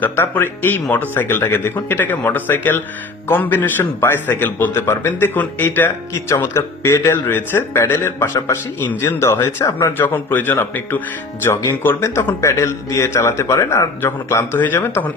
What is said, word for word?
তারপরে এই মোটরসাইকেলটাকে দেখুন, এটাকে মোটরসাইকেল কম্বিনেশন বাইসাইকেল বলতে পারবেন। দেখুন এইটা কি চমৎকার পেডেল রয়েছে, প্যাডেলের পাশাপাশি ইঞ্জিন দেওয়া হয়েছে। আপনার যখন প্রয়োজন আপনি একটু জগিং করবেন তখন প্যাডেল দিয়ে চালাতে পারেন, আর যখন ক্লান্ত হয়ে যাবেন তখন